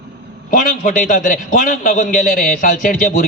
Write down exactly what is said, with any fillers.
कोणाक फटयतात रे, कोणाक लागून गेले रे सालसेडचे भुरगे